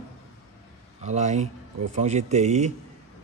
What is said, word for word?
Olha lá, hein? Golfão G T I.